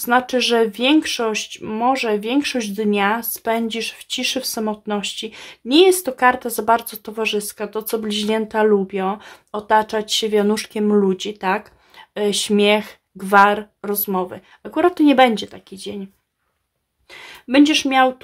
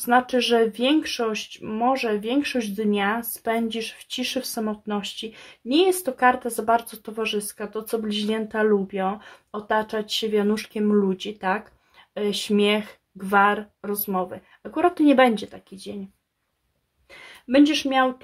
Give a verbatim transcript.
znaczy, że większość, może większość dnia spędzisz w ciszy, w samotności. Nie jest to karta za bardzo towarzyska, to co bliźnięta lubią, otaczać się wianuszkiem ludzi, tak? Śmiech, gwar, rozmowy. Akurat to nie będzie taki dzień. Będziesz miał